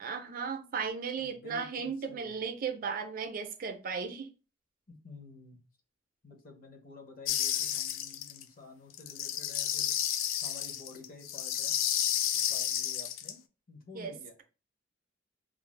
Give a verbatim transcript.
हाँ, फाइनली इतना बिल्कुल हिंट सही। मिलने के बाद मैं गेस कर पाई। हम्म, मतलब मैंने पूरा बता ही दिया कि हम इंसानों से रिलेटेड है, फिर हमारी बॉडी का ही पार्ट है, तो फाइनली आपने ढूंढ यस। लिया।